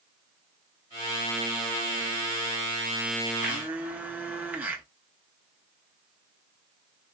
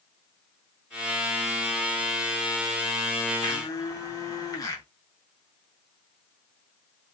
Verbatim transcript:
(no speech)